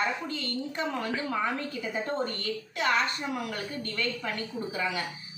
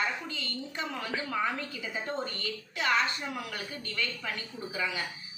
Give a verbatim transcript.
வரக்கூடிய இன்கம் வந்து மாமி கிட்டத்தட்ட ஒரு எட்டு ஆசிரமங்களுக்கு டிவைட் பண்ணி கொடுக்குறாங்க.